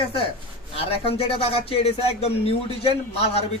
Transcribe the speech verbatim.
ঠিক আছে। আর এখন যেটা দেখাচ্ছি এটা একদম নিউ ডিজাইন, মাল হারবি